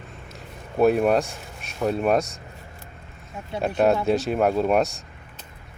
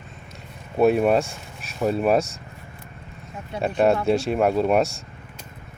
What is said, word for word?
কই মাছ, শৈল মাছ, একটা দেশি মাগুর মাছ,